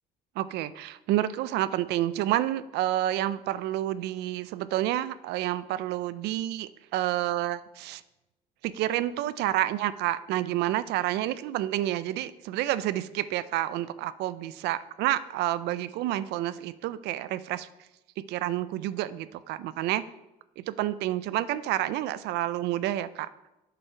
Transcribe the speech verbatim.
Oke, menurutku sangat penting. Cuman, eee, yang perlu di sebetulnya, eee, yang perlu di, eee, pikirin tuh caranya, Kak. Nah, gimana caranya ini kan penting ya, jadi sebetulnya nggak bisa di-skip ya, Kak, untuk aku bisa karena, eee, bagiku mindfulness itu kayak refresh pikiranku juga gitu, Kak. Makanya itu penting, cuman kan caranya nggak selalu mudah ya, Kak.